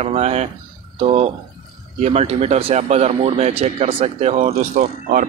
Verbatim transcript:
करना है तो ये मल्टीमीटर से आप बाज़ार मोड में चेक कर सकते हो। और दोस्तों और